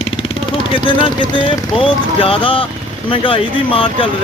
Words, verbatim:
तो किते ना किते बहुत ज़्यादा महंगाई की मार चल रही